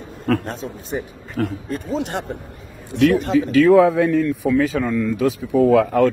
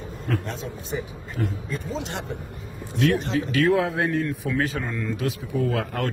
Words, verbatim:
Mm. That's what we said. Mm-hmm. It won't happen. It do, you, do, do you have any information on those people who are out